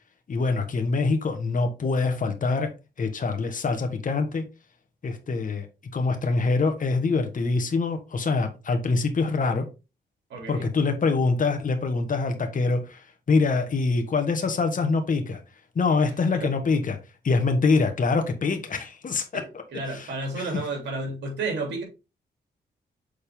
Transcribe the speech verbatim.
Y bueno, aquí en México no puede faltar echarle salsa picante. Este, y como extranjero es divertidísimo. O sea, al principio es raro porque Ok. tú le preguntas, le preguntas al taquero, mira, ¿y cuál de esas salsas no pica? No, esta es la que no pica. Y es mentira, claro que pica. O sea, Claro, para nosotros no, para ustedes no pica.